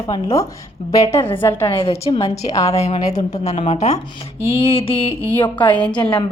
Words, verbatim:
పనిలో better result అనేది వచ్చి మంచి ఆదాయం అనేది ఉంటుందన్నమాట. ఇది ఈ యొక్క ఏంజల్ నెంబర్